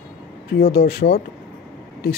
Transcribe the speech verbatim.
প্রিয় দর্শক